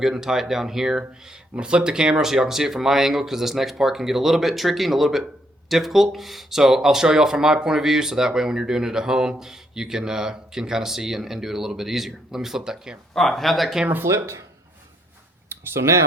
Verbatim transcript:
good and tight down here. I'm gonna flip the camera so y'all can see it from my angle, because this next part can get a little bit tricky and a little bit difficult. So I'll show y'all from my point of view, so that way when you're doing it at home, you can uh, can kind of see and, and do it a little bit easier. Let me flip that camera. All right, I have that camera flipped. So now